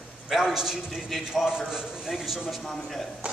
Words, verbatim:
Values they, they taught her. Thank you so much, Mom and Dad.